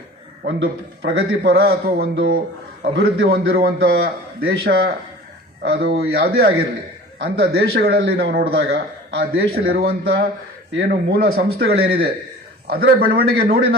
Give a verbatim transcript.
ಒಂದು ಪ್ರಗತಿಪರ ಅಥವಾ ಒಂದು ಅಭಿವೃದ್ಧಿ ಹೊಂದಿರುವಂಥ ದೇಶ ಅದು ಯಾವುದೇ ಆಗಿರಲಿ, ಅಂಥ ದೇಶಗಳಲ್ಲಿ ನಾವು ನೋಡಿದಾಗ ಆ ದೇಶದಲ್ಲಿರುವಂಥ ಏನು ಮೂಲ ಸಂಸ್ಥೆಗಳೇನಿದೆ ಅದರ ಬೆಳವಣಿಗೆ ನೋಡಿ